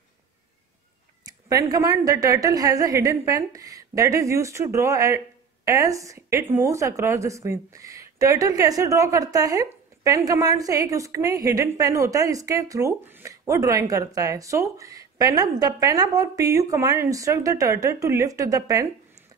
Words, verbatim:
Pen command. The turtle has a hidden pen that is used to draw as it moves across the screen. Turtle कैसे draw करता है? Pen command से एक उसमें hidden pen होता है जिसके through वो drawing करता है. So pen up, the pen up or P U command instruct the turtle to lift the pen